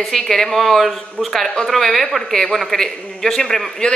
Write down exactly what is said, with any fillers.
Sí, queremos buscar otro bebé porque, bueno, yo siempre, yo